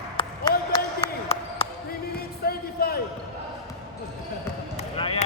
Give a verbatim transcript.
All twenty. three minutes thirty-five. Ryan.